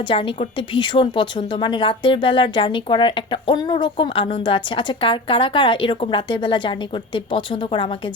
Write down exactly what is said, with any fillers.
Journey করতে ভীষণ পছন্দ, মানে রাতের বেলার জার্নি করার একটা অন্যরকম আনন্দ আছে। আচ্ছা কার কারা কারা এরকম রাতের বেলা জার্নি করতে পছন্দ করে আমাকে